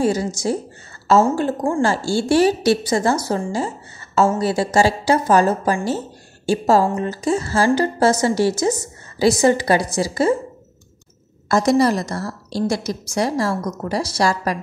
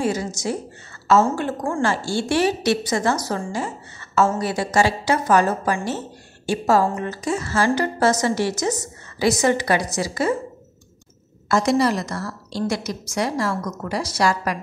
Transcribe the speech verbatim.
இருந்துச்சு. அவங்களுக்கும் நான் இதே டிப்ஸை தான் சொன்னேன். அவங்க இதை கரெக்டாக ஃபாலோ பண்ணி இப்போ அவங்களுக்கு ஹண்ட்ரட் பர்சன்டேஜஸ் ரிசல்ட் கிடச்சிருக்கு. அதனால தான் இந்த டிப்ஸை நான் உங்கள் கூட ஷேர் பண்ணுறேன்.